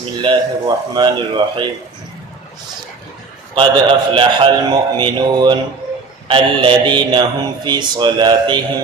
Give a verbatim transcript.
بسم الله الرحمن الرحيم قد أفلح المؤمنون الذين هم في صلاتهم